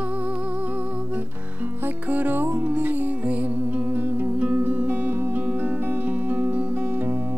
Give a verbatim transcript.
I could only win.